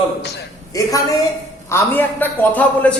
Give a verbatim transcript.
এখানে আমি একটা কথা বলেছি